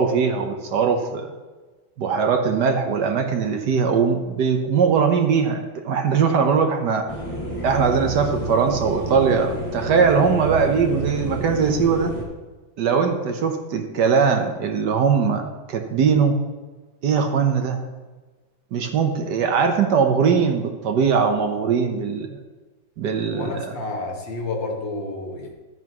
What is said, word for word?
فيها وبيتصوروا في بحيرات الملح والاماكن اللي فيها وبيبقوا مغرمين بيها. احنا شوف انا بقول لك احنا احنا عايزين نسافر فرنسا وايطاليا، تخيل هم بقى بيجوا زي مكان زي سيوه ده. لو انت شفت الكلام اللي هم كاتبينه، ايه يا اخوانا ده مش ممكن. عارف انت مبهورين بالطبيعه ومبهورين بال بال وانا اسمع سيوه برضو